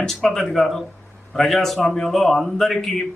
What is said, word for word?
మంచి పద్ధతి కాదు. ప్రజాస్వామ్యంలో అందరికీ